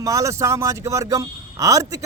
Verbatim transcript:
మాల సామాజిక వర్గం ఆర్థిక